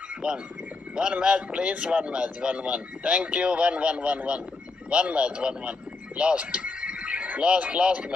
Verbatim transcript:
One. One match, please. One match. One, one. Thank you. One, one, one, one. One match. One, one. Lost. Lost, lost match.